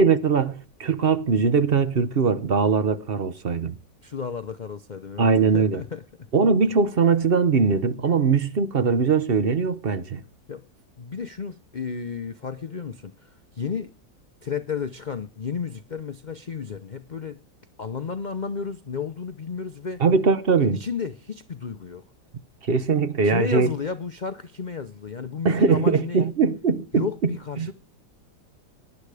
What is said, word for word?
Mesela Türk halk müziğinde bir tane türkü var. Dağlarda kar olsaydım. Şu dağlarda kar olsaydım, evet. Aynen öyle. Onu birçok sanatçıdan dinledim ama Müslüm kadar güzel söyleyeni yok bence. Ya, bir de şunu e, fark ediyor musun? Yeni trendlerde çıkan yeni müzikler mesela şey üzerine hep böyle anlamlarını anlamıyoruz, ne olduğunu bilmiyoruz ve Tabii tabii tabii. içinde hiçbir duygu yok. Kesinlikle Kime yani şey yazılı ya bu şarkı kime yazılı? Yani bu müziğin amacı ne? Yok bir karşı